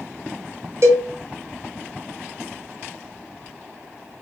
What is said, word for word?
(no speech)